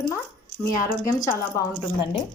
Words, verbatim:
మీ ఆరోగ్యం చాలా బాగుంటుందండి.